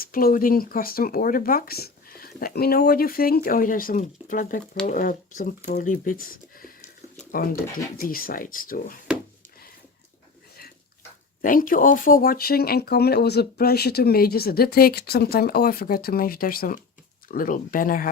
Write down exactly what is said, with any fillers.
exploding custom order box. Let me know what you think. Oh, there's some flatback pro, uh, some poly bits on the, the, these sides too. Thank you all for watching and comment. It was a pleasure to make this. It did take some time. Oh, I forgot to mention there's some little banner